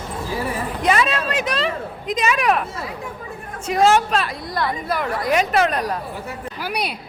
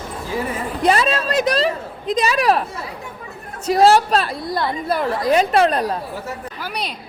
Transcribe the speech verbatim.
ಯಾರಮ್ಮ ಇದು ಇದು ಯಾರು ಶಿವಪ್ಪ ಇಲ್ಲ ಅಂದ್ಲವಳು ಹೇಳ್ತಾವಳಲ್ಲ ಮಮ್ಮಿ